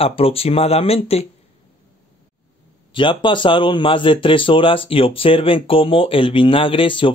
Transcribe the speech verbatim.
aproximadamente. Ya pasaron más de tres horas y observen cómo el vinagre se